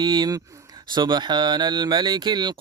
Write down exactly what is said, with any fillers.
سبحان الملك